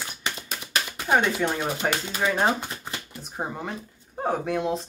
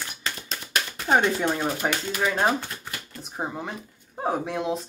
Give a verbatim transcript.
How are they feeling about Pisces right now? This current moment. Oh, being a little